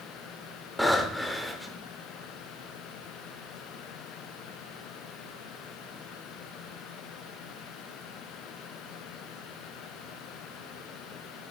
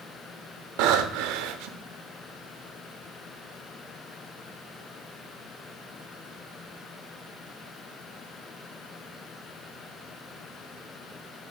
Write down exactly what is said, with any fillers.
(no speech)